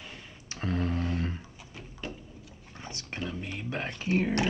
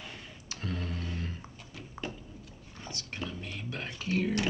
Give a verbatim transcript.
Um, it's gonna be back here.